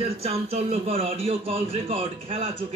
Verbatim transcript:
চাঞ্চল্যকর audio call record খেলা চোখে